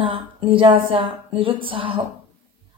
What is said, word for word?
నిరాశ, నిరుత్సాహం